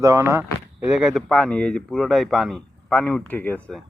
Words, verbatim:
দাও না, এ জায়গায় তো পানি, এই যে পুরোটাই পানি, পানি উঠে গেছে।